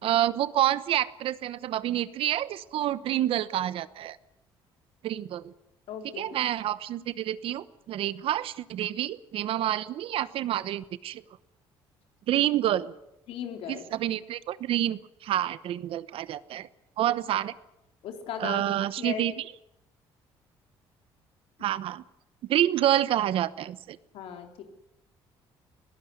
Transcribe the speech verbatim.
अ, वो कौन सी एक्ट्रेस है, मतलब अभिनेत्री है जिसको ड्रीम गर्ल कहा जाता है? Dream girl. ठीक ओके। है, मैं ऑप्शंस भी दे देती हूँ। रेखा, श्रीदेवी, हेमा मालिनी या फिर Madhuri Dixit. Dream girl. Dream किस गर्ल। अभिनेत्री को ड्रीम, हाँ ड्रीम गर्ल कहा जाता है? बहुत आसान है। उसका नाम अ, है। श्रीदेवी। हाँ हाँ, ड्रीम गर्ल कहा जाता है उसे। हाँ ठीक।